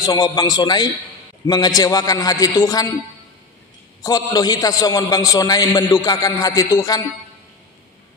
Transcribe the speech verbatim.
songo bangsonai mengecewakan hati Tuhan, khot lohita songon bangsonai mendukakan hati Tuhan,